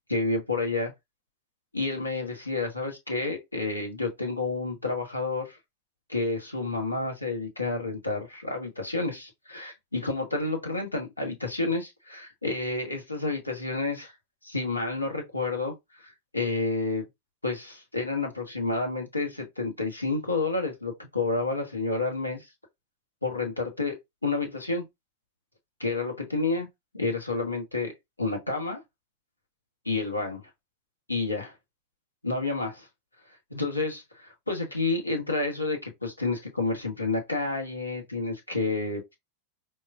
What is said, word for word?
que vive por allá, y él me decía: "¿Sabes qué? Eh, yo tengo un trabajador que su mamá se dedica a rentar habitaciones". Y como tal es lo que rentan, habitaciones. Eh, estas habitaciones, si mal no recuerdo, eh, pues eran aproximadamente setenta y cinco dólares lo que cobraba la señora al mes por rentarte una habitación, que era lo que tenía, era solamente una cama y el baño, y ya, no había más. Entonces, pues aquí entra eso de que pues tienes que comer siempre en la calle, tienes que